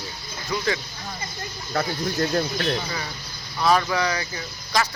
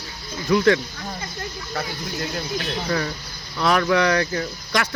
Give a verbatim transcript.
ঝুলতেন? গাছে ঝুলছে। হ্যাঁ, আর কাজটা